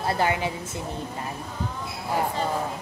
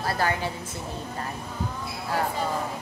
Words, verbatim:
Adarna din si Nathan. Oo.